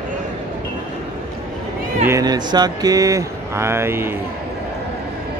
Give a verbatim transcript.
Viene el saque. Ahí.